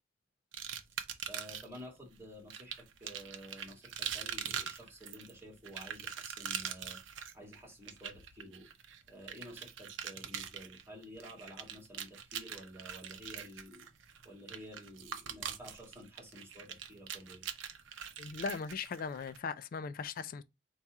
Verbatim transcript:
آه، طب انا اخد نصيحتك آه، نصيحتك هل الشخص اللي انت شايفه عايز يحسن آه، عايز يحسن مستوى تفكيره، آه، ايه نصيحتك آه، بالنسبة له؟ هل يلعب العاب مثلا تفكير ولا ولا هي ال... ولا هي ال... ما ينفعش اصلا تحسن مستوى تفكيرك ولا ايه؟ لا، مفيش حاجة ما ينفع اسمها ما ينفعش تحسن